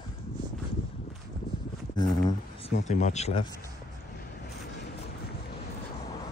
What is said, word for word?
Uh, there's nothing much left.